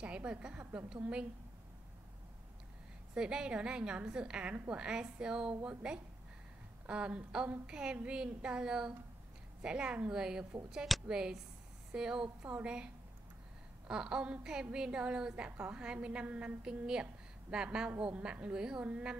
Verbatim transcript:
cháy bởi các hợp đồng thông minh. Dưới đây đó là nhóm dự án của i xê o Workday. um, Ông Kevin Dollar sẽ là người phụ trách về xê e ô founder. uh, Ông Kevin Dollar đã có hai mươi lăm năm kinh nghiệm và bao gồm mạng lưới hơn năm